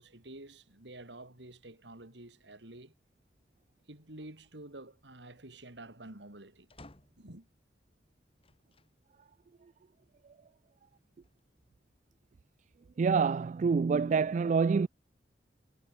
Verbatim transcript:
cities they adopt these technologies early, it leads to the uh, efficient urban mobility. Yeah, true, but technology